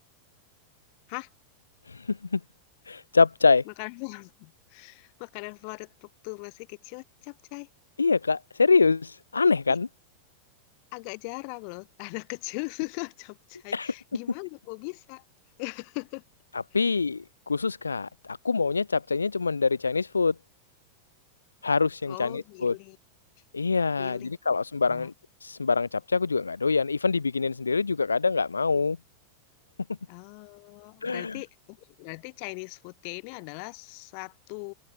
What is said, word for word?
Hah? Capcay. Makanan makanan favorit waktu masih kecil capcay. Iya kak, serius, aneh kan? Agak jarang loh anak kecil suka capcay. Gimana kok bisa? Tapi khusus kak, aku maunya capcaynya cuma dari Chinese food. Harus yang oh, Chinese food. Really? Iya, really? Jadi kalau sembarang sembarang capcay aku juga nggak doyan. Even dibikinin sendiri juga kadang nggak mau. Oh, berarti berarti Chinese foodnya ini adalah satu